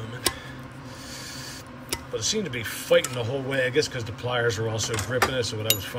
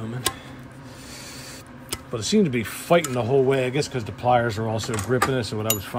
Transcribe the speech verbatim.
But it seemed to be fighting the whole way, I guess because the pliers are also gripping it, so what I was